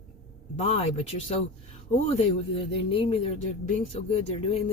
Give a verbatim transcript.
by, but you're so, oh, they they need me, they're, they're being so good, they're doing this.